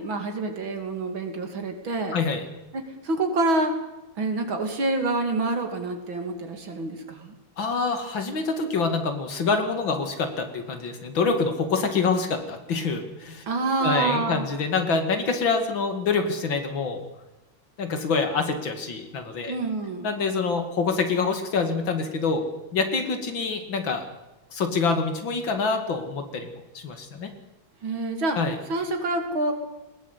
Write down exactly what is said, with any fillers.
まあ、初めて英語の勉強されて、はいはい。え、そこから、え、なんか教える側に回ろうかなって思ってらっしゃるんですか？ああ、始めた時はなんかもうすがるものが欲しかったっていう感じですね。努力の矛先が欲しかったっていう、はい、感じああ。で、なんか何かしらその努力してないともう、なんかすごい焦っちゃうし、なのうんで、うん。なんでその矛先が欲しくて始めたんですけど、やっていくうちになんか、そっち側の道もいいかなと思ったりもしましたね。へえ、じゃあ、はい。最初からこ